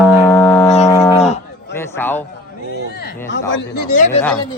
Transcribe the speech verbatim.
แม่เสาแม่เสาพี่น้อง